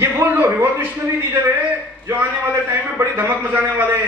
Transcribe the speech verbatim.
ये वो लो revolutionary leader है जो आने वाले टाइम में बड़ी धमक मचाने वाले हैं।